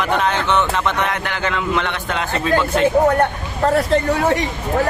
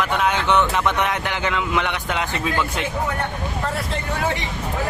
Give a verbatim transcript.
Napatunayan ko, napatunayan talaga ng malakas talaga si Boy Bagsik. Wala, paras kay Luloy. Wala.